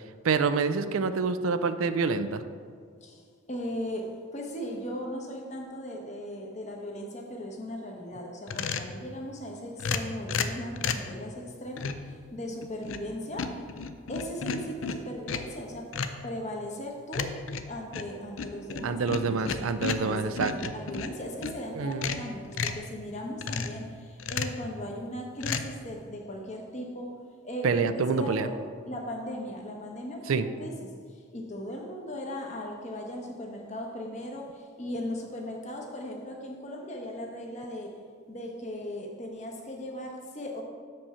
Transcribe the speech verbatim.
Pero me dices que no te gusta la parte violenta. Eh, pues sí, yo no soy tanto de, de- de la violencia, pero es una realidad. O sea, cuando también llegamos a ese extremo, el ser humano cuando llega a ese extremo de supervivencia, ese es el instinto de supervivencia. O sea, prevalecer tú ante, ante los demás. Ante los demás, ante los demás, Esa es la, exacto. la violencia. Es que se da en todos los Mm, ámbitos, porque si miramos también eh, cuando hay una crisis de, de cualquier tipo, eh, por Pelea, todo el mundo pelea. decir algo, la pandemia, la pandemia fue una Sí, crisis y todo el mundo era al que vaya al supermercado primero y en los supermercados, por ejemplo, aquí en Colombia había la regla de, de que tenías que llevar,